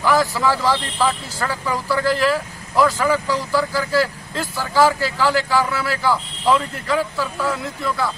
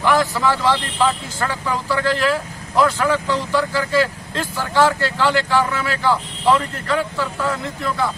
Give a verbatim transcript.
आज समाजवादी पार्टी सड़क पर उतर गई है और सड़क पर उतर करके इस सरकार के काले कारनामे का और इनकी गलत नीतियों का